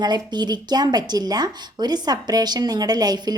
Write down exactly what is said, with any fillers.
നിങ്ങളെ പിരിക്കാൻ പറ്റില്ല. ഒരു സെപ്പറേഷൻ നിങ്ങളുടെ ലൈഫിൽ